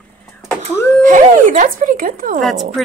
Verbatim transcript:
Ooh. Hey, that's pretty good though. That's pretty